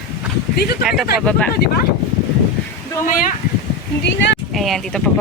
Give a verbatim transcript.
Dito to, eto pababa. Dito, di ba? Mamaya. Hindi na. Ayan, dito pababa.